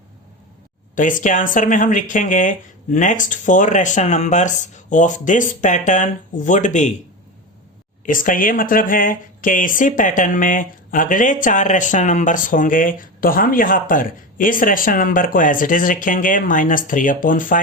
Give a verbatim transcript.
तो इसके आंसर में हम लिखेंगे next four rational numbers of this pattern would be. इसका ये मतलब है कि इसी पैटर्न में अगले चार रैशनल नंबर्स होंगे, तो हम यहाँ पर इस रैशनल नंबर को एज इट इज लिखेंगे माइनस थ्री अपॉन फाइव।